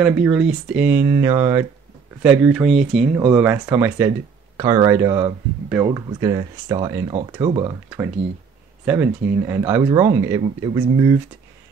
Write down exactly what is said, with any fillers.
Gonna be released in uh, February twenty eighteen, although last time I said Kamen Rider build was gonna start in October twenty seventeen, and I was wrong. It, it was moved